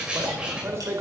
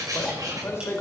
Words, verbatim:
Let's, let's make